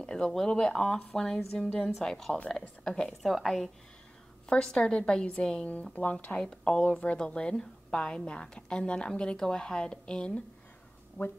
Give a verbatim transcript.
is a little bit off when I zoomed in, so I apologize. Okay, so I first started by using Blanc Type all over the lid by MAC, and then I'm going to go ahead in with